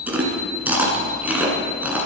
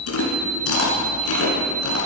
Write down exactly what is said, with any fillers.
(no speech)